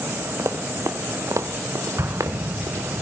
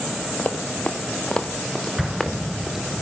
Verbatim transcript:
(no speech)